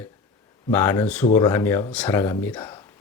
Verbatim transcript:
많은 수고를 하며 살아갑니다.